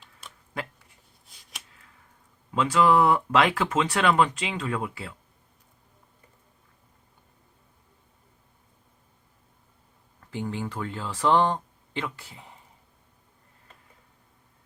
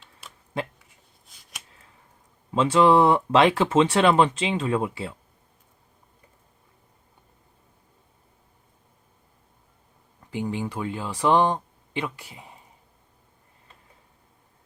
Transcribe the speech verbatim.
네. 먼저 마이크 본체를 한번 찡 돌려볼게요. 빙빙 돌려서 이렇게